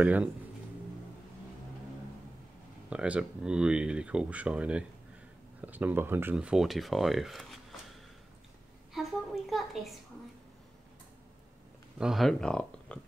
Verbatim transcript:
Brilliant. That is a really cool shiny. That's number one hundred forty-five. Haven't we got this one? I hope not.